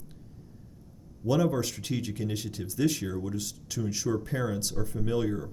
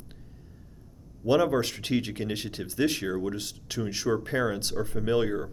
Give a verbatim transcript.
One of our strategic initiatives this year was to ensure parents are familiar